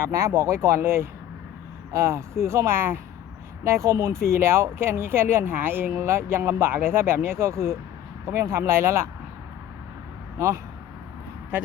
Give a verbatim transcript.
นะบอกไว้ก่อนเลยเอ่อคือเข้ามาได้ข้อมูลฟรีแล้วแค่นี้แค่เลื่อนหาเองแล้วยังลำบากเลยถ้าแบบนี้ก็คือก็ไม่ต้องทำอะไรแล้วล่ะเนาะ